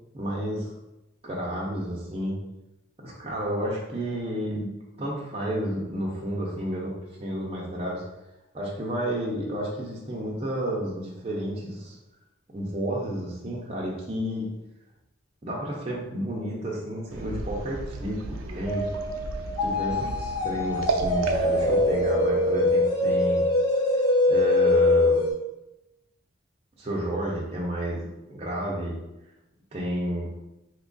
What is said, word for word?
mais graves, assim. Mas, cara, eu acho que tanto faz no fundo, assim, mesmo que tenha os mais graves. Acho que vai. Eu acho que existem muitas diferentes vozes, assim, cara, e que dá pra ser bonita, assim, sendo de qualquer tipo. Tem diversos extremos, assim. Tipo, deixa eu pegar, vai, por exemplo, tem o Seu Jorge, que é mais grave. Tem